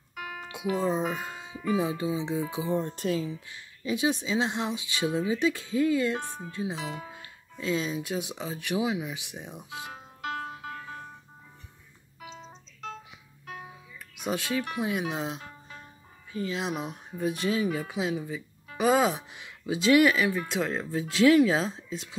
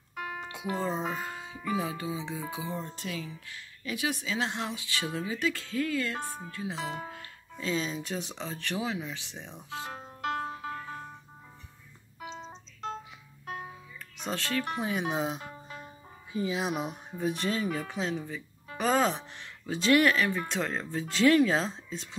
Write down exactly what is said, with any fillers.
Cora, you know, doing good, Cora team. And just in the house, chilling with the kids, you know, and just enjoying ourselves. So she playing the piano. Virginia playing the... Uh, Virginia and Victoria. Virginia is playing...